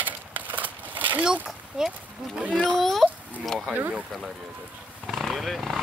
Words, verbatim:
Luk, nie? Luk. Mocha i miał kanarię też. Zjeli?